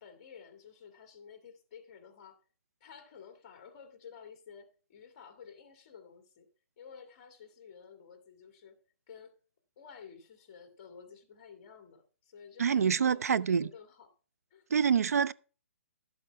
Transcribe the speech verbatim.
本地人，就是他是 native speaker 的话，他可能反而会不知道一些语法或者应试的东西，因为他学习语言的逻辑就是跟外语去学的逻辑是不太一样的，所以这哎，你说的样可能会太对了。更好。对的，你说的太